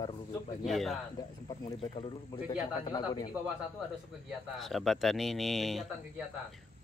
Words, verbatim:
baru banyak, iya. Nggak sempat mulai baik kalau dulu mulai kegiatan juga, tapi di bawah satu ada subkegiatan. Sahabat tani ini kegiatan-kegiatan